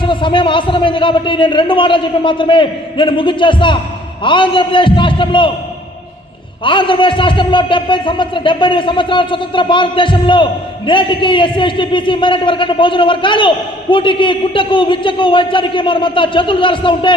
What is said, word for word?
సమయం ఆసనమైంది కాబట్టి నేను రెండు మాటలు చెప్పి మాత్రమే నేను ముగించేస్తా. ఆంధ్రప్రదేశ్ రాష్ట్రంలో ఆంధ్రప్రదేశ్ రాష్ట్రంలో డెబ్బై సంవత్సరం డెబ్బై ఎనిమిది సంవత్సరాల స్వతంత్ర భారతదేశంలో నేటికి ఎస్సీ ఎస్టీ బీసీ మైనారిటీ వర్గాల భోజన వర్గాలు కూటికి గుట్టకు విద్యకు వైద్యానికి మనమంతా చేతులు జారుస్తూ ఉంటే